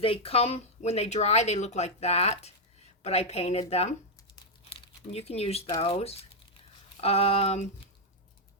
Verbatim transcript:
They come, when they dry, they look like that, but I painted them. And you can use those. Um,